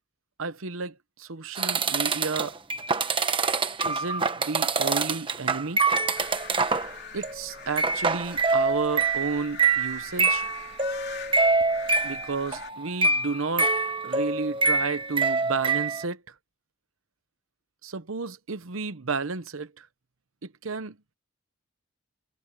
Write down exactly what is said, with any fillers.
I feel like social media isn't the only enemy, it's actually our own usage because we do not really try to balance it. Suppose if we balance it, it can